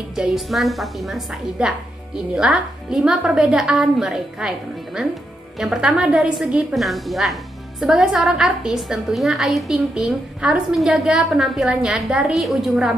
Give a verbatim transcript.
Jayusman Fatimah Saidah. Inilah lima perbedaan mereka ya teman-teman. Yang pertama dari segi penampilan. Sebagai seorang artis, tentunya Ayu Ting Ting harus menjaga penampilannya dari ujung rambut